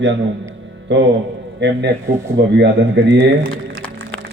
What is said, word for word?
તો એમને ખૂબ ખૂબ અભિવાદન કરીએ।